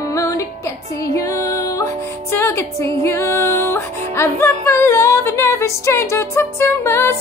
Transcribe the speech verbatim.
on to get to you, to get to you. I've looked for love in every stranger, took too much